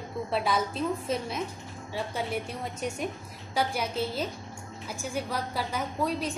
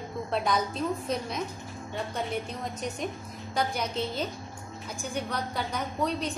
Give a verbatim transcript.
के ऊपर डालती हूँ, फिर मैं रब कर लेती हूँ अच्छे से, तब जाके ये अच्छे से वर्क करता है। कोई भी